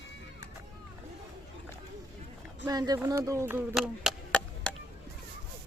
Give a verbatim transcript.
Ben de buna doldurdum.